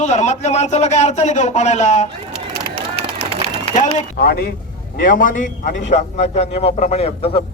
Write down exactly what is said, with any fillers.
धर्मातल्या माणसाला काय अडचण आहे का उपाडायला? आणि नियमाने आणि शासनाच्या नियमाप्रमाणे जसं